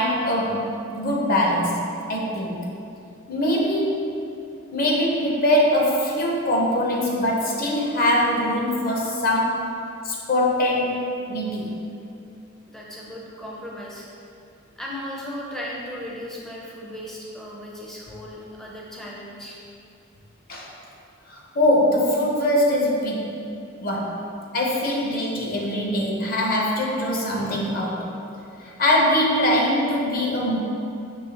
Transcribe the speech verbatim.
find a good balance, I think. Maybe, maybe prepare a few components but still have room for some spontaneity. That's a good compromise. I'm also trying to reduce my food waste, uh, which is whole other challenge. Oh, the food waste is a big one. I feel guilty every day. I have to throw something out. I've been trying to be a